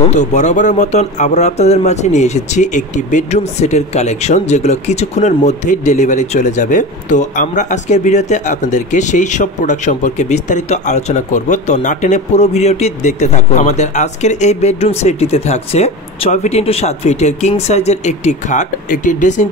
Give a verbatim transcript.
তো বরাবরের মতন আবার আপনাদের মাঝে নিয়ে এসেছি একটি বেডরুম সেটের কালেকশন, যেগুলো কিছুক্ষণের মধ্যেই ডেলিভারি চলে যাবে। তো আমরা আজকের ভিডিওতে আপনাদেরকে সেই সব প্রোডাক্ট সম্পর্কে বিস্তারিত আলোচনা করব। তো না টেনে পুরো ভিডিওটি দেখতে থাকুন। আমাদের আজকের এই বেডরুম সেটটিতে থাকছে ছয় ফিট ইন্টু সাত ফিটের কিং সাইজের একটি খাট, একটি ড্রেসিং